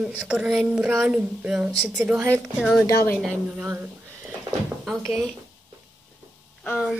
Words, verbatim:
Skoro na jednu ránu, jo. Sice do hledky, ale dávají na jednu ránu. OK. Um,